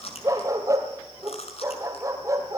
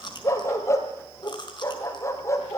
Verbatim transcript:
(no speech)